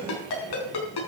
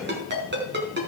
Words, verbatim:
(no speech)